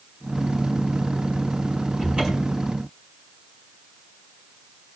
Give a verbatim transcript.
(no speech)